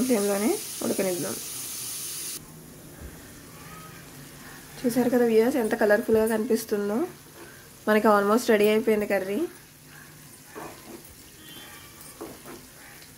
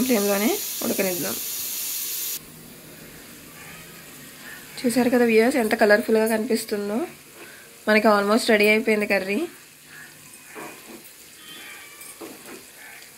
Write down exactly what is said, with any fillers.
ఫ్లేమ్లోనే ఉడకనిద్దాం. చూసారు కదా వ్యూయర్స్ ఎంత కలర్ఫుల్గా కనిపిస్తుందో. మనకి ఆల్మోస్ట్ రెడీ అయిపోయింది కర్రీ.